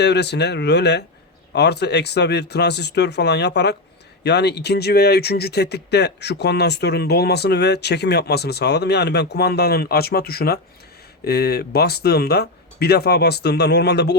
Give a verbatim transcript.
devresine röle artı ekstra bir transistör falan yaparak yani ikinci veya üçüncü tetikte şu kondansatörün dolmasını ve çekim yapmasını sağladım. Yani ben kumandanın açma tuşuna e, bastığımda bir defa bastığımda normalde bu